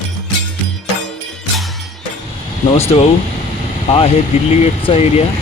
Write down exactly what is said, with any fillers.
नमस्ते भाऊ, हा आहे दिल्ली गेटचा एरिया.